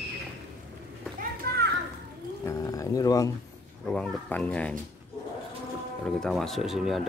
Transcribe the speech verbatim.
Nah, ini ruang ruang depannya ini. Kalau kita masuk sini ada